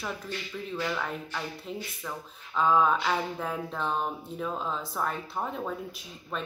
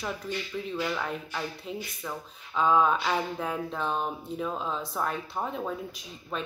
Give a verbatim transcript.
are doing pretty well, I, I think so. Uh, and then, um, you know, uh, so I thought, why don't you, why